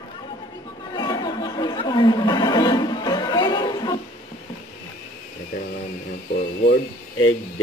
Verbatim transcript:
Ito naman po, word egg